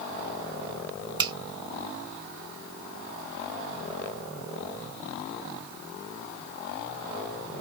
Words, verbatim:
(no speech)